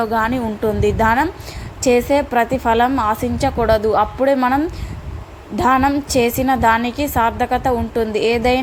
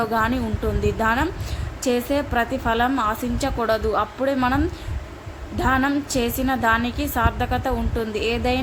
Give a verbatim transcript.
గాని ఉంటుంది. దానం చేసే ప్రతిఫలం ఆశించకూడదు. అప్పుడే మనం దానం చేసిన దానికి సార్థకత ఉంటుంది. ఏదైనా